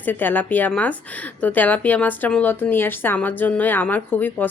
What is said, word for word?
Tilapia মাছ। তো tilapia মাছটা মূলত নিয়ে আসছে আমার জন্যই, আমার খুবই